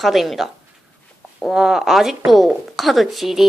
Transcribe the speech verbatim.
카드입니다. 와, 아직도 카드 질이